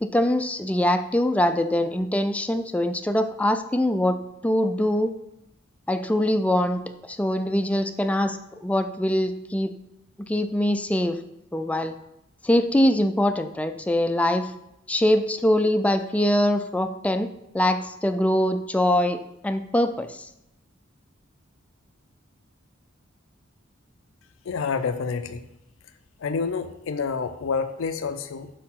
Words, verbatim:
becomes reactive rather than intention. So instead of asking what to do, I truly want. So individuals can ask what will keep keep me safe. So while safety is important, right? Say life shaped slowly by fear often lacks the growth, joy, and purpose. Yeah, definitely. And you know, in a workplace also,